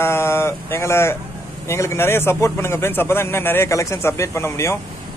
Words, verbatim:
எங்களை எங்களுக்கு நிறைய சப்போர்ட் பண்ணுங்க ஃப்ரெண்ட்ஸ். அப்பதான் இன்னும் நிறைய கலெக்ஷன்ஸ் அப்டேட் பண்ண முடியும்.